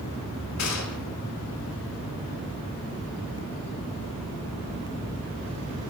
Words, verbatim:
(no speech)